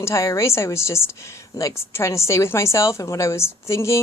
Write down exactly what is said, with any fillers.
entire race I was just like trying to stay with myself and what I was thinking.